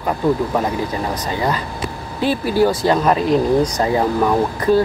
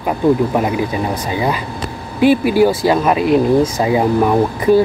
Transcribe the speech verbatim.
Satu, jumpa lagi di channel saya. Di video siang hari ini saya mau ke